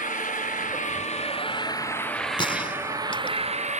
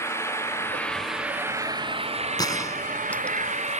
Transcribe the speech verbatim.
(no speech)